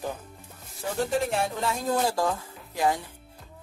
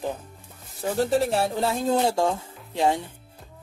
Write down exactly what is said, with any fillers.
So, so ang tutulingan, unahin nyo muna to. Yan.